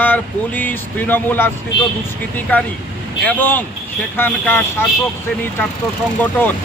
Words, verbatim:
police Trinamool আশ্রিত দুষ্কৃতিকারী এবং সেখানকার শাসক শ্রেণী ছাত্র সংগঠন